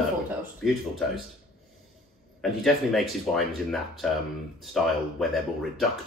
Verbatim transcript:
Beautiful toast. Beautiful toast. And he definitely makes his wines in that um, style where they're more reductive.